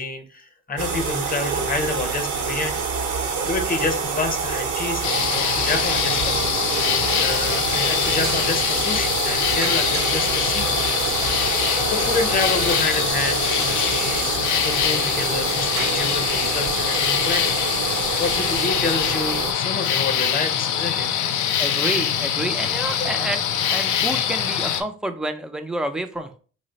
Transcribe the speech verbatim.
I know people who travel to Hyderabad just for biryani, Turkey just for pasta and cheese, and to Japan just for uh, and to Japan just for sushi, and Kerala just just for seafood. So food and travel go hand in hand. So food together history, geography, culture, and environment. What people eat tells you so much about their lives, isn't it? Agree, agree, and you know, and and food can be a comfort when when you are away from